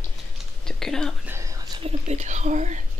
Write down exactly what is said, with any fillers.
Took it out. It's a little bit hard.